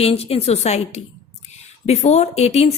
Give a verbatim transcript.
change in society. Before eighteen